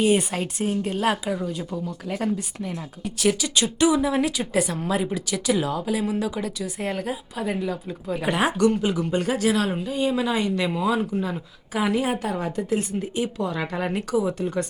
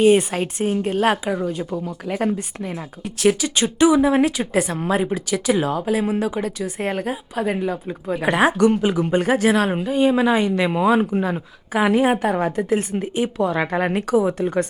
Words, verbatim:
ఏ sight seeing వెళ్ళి అక్కడ రోజా పువ్వు మొక్కలే కనిపిస్తున్నాయి నాకు. ఈ చర్చ్ చుట్టూ ఉన్నవన్నీ చుట్టేసాం, మరి ఇప్పుడు చర్చ్ లోపలేముందో కూడా చూసేయాలిగా. పదండి లోపలికి పోయి. ఇక్కడ గుంపులు గుంపులుగా జనాలు ఉండే ఏమైనా అయిందేమో అనుకున్నాను, కానీ ఆ తర్వాత తెలిసింది ఈ పోరాటాలన్నీ కొవ్వొత్తుల కోసం.